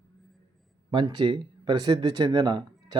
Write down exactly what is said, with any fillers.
మంచి ప్రసిద్ధి చెందిన